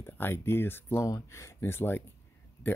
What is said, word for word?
the ideas flowing, and it's like they're